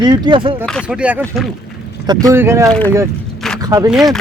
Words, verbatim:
Duty আছে, তোর তো ছুটি এখন শুরু। তা তুই এখানে খাবি নিয়ে